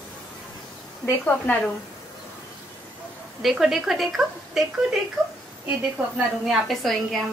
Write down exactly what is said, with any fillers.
देखो अपना रूम, देखो देखो देखो देखो देखो, ये देखो अपना रूम, यहाँ पे सोएंगे हम।